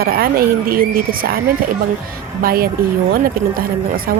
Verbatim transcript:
Karaan ay hindi yun dito sa amin, sa ibang bayan iyon na pinuntahan namin ng asawa